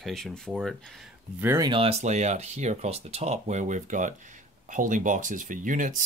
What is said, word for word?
application for it. Very nice layout here across the top where we've got holding boxes for units,